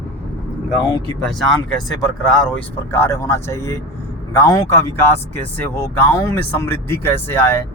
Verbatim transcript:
गाँवों की पहचान कैसे बरकरार हो, इस पर कार्य होना चाहिए। गाँवों का विकास कैसे हो, गाँवों में समृद्धि कैसे आए,